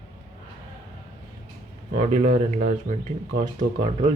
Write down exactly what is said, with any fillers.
Modular enlargement in cost to control.